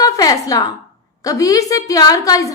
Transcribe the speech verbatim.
का फैसला, कबीर से प्यार का